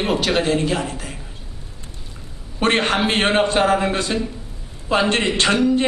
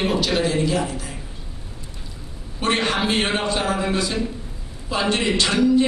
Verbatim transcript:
목재가 되는 게 아니다. 우리 한미연합사라는 것은 완전히 전쟁